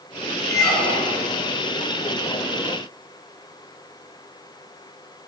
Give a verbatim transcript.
(no speech)